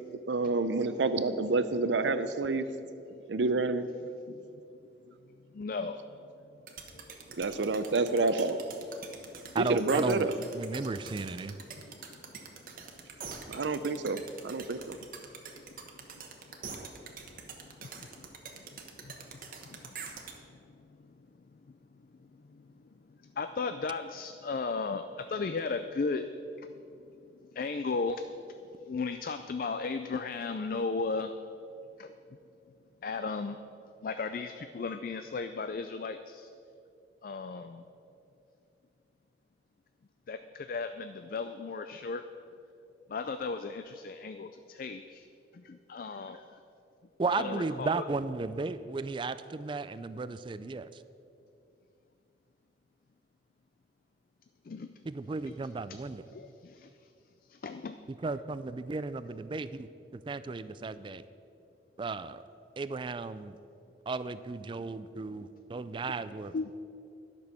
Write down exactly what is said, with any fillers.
um, when it talks about the blessings about having slaves in Deuteronomy? No. That's what I'm. That's what I thought. I don't, I don't remember seeing any. I don't think so. I don't think so. I thought Doc's, uh, I thought he had a good angle when he talked about Abraham, Noah, Adam. Like, are these people going to be enslaved by the Israelites? Um, that could have been developed more short. But I thought that was an interesting angle to take. Um, well, I believe Doc won the debate when he asked him that, and the brother said yes. He completely jumped out the window. Because from the beginning of the debate, he substantiated the fact that uh, Abraham, all the way through Job, through those guys were